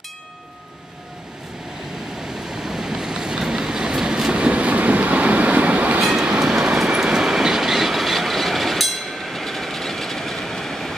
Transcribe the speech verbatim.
(no speech)